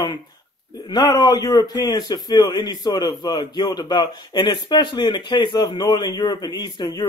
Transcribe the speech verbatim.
Um, not all Europeans should feel any sort of uh, guilt about, and especially in the case of Northern Europe and Eastern Europe.